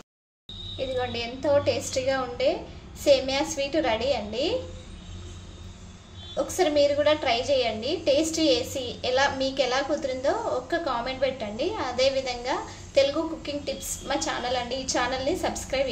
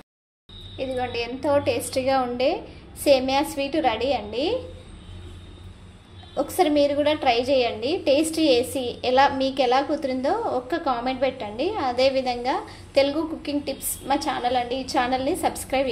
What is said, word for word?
ఇదిగోండి ఎంతో టేస్టీగా ఉండే సేమియా స్వీట్ రెడీ అండి. ఒకసారి మీరు కూడా ట్రై చేయండి. టేస్ట్ చేసి ఎలా మీకు ఎలా కుదిరిందో ఒక్క కామెంట్ పెట్టండి. అదేవిధంగా తెలుగు కుకింగ్ టిప్స్ మా ఛానల్ అండి. ఈ ఛానల్ని సబ్స్క్రైబ్